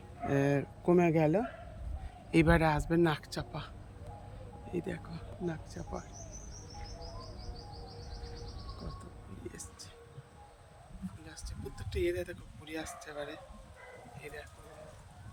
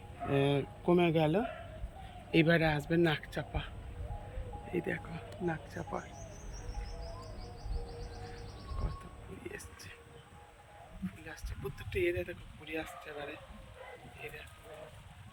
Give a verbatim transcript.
কমে গেল। এবারে আসবে নাকচাপা। এই দেখো নাকচাপার কত কুড়ি এসছে, ফুল আসছে প্রত্যেকটা। এ দেখো কুড়ি আসছে এবারে। এই দেখো